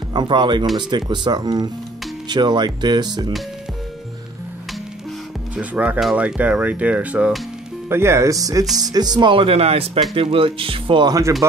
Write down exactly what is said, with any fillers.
I'm probably gonna stick with something chill like this and just rock out like that right there. So, but yeah, it's it's it's smaller than I expected, which for a hundred bucks.